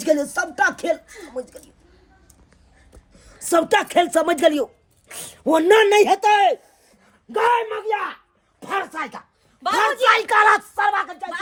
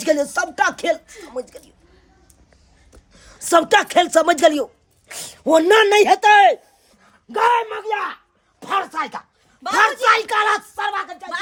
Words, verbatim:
गेलियो सबटा खेल समझ गेलियो सबटा खेल समझ गेलियो ओना नहीं हेतै गाय मगिया फरसाई का फरसाई का सरवा के